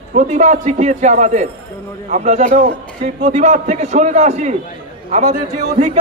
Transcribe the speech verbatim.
প্রতিবাদ শিখিয়েছে আমাদের, আমরা যেন সেই প্রতিবাদ থেকে সরে না আসি। আমাদের যে অধিকার